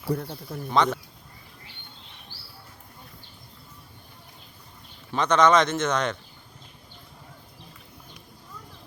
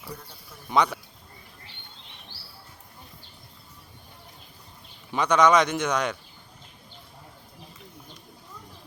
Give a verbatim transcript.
মাথা ঢালাই দিন যে সাহেব